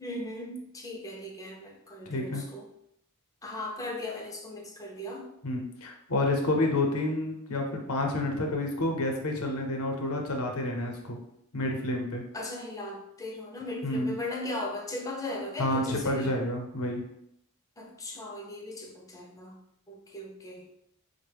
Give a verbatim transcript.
हुँ, हुँ। ठीक है, ठीक है, मैं कर रही हूँ ठीक है। इसको। हाँ, कर दिया मैंने इसको मिक्स कर दिया। हम्म और इसको भी दो तीन या फिर पाँच मिनट तक अभी इसको गैस पे ही चलने देना और थोड़ा चलाते रहना है इसको मिड फ्लेम पे। अच्छा हिलाते रहो ना मिड फ्लेम पे हम्म वरना क्या होगा चिपक जाएगा क्या हाँ, नीचे से चिपक ये? जाएगा वही। अच्छा ये भी चिपक जाएगा। Okay okay.